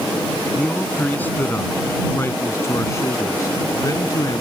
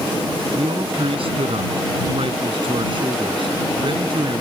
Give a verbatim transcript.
We all turned to put up, Mike was towards Sanders, then to